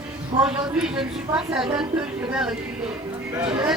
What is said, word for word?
Bon, aujourd'hui, je ne suis pas certaine que je vais reculer.